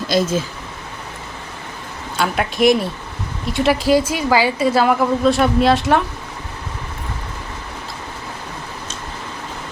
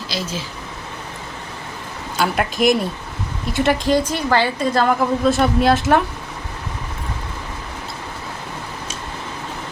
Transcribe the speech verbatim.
এই যে আমটা খেয়ে নিই, কিছুটা খেয়েছি, বাইরের থেকে জামা কাপড়গুলো সব নিয়ে আসলাম।